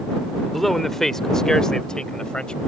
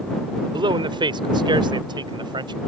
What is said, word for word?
Below in the face could scarcely have taken the Frenchman.